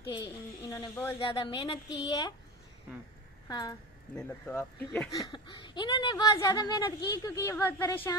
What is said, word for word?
कि इन, इन्होंने बहुत ज्यादा मेहनत की है। हाँ मेहनत तो आपकी है। इन्होंने बहुत ज्यादा मेहनत की क्योंकि ये बहुत परेशान